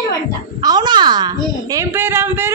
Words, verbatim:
అవునా? ఏం పేరు ఆమె పేరు?